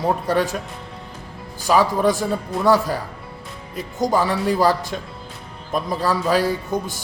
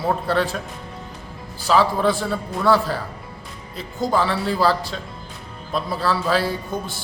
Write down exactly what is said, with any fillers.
Promote કરે છે. સાત વર્ષ એને પૂર્ણ થયા એ ખૂબ આનંદની વાત છે. પદ્મકાંતભાઈ ખૂબ